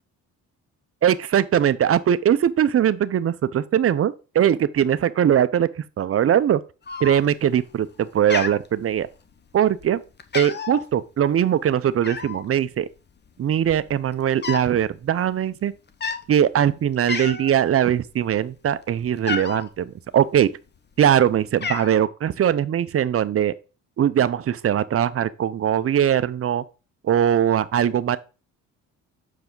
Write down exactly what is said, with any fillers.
Exactamente. Ah, pues ese pensamiento que nosotros tenemos es el que tiene esa colega con la que estaba hablando. Créeme que disfruté poder hablar con ella. Porque eh, justo lo mismo que nosotros decimos, me dice, mire, Emanuel, la verdad me dice que al final del día la vestimenta es irrelevante. Me dice, ok, claro, me dice, va a haber ocasiones, me dice, en donde, uh, digamos, si usted va a trabajar con gobierno o algo más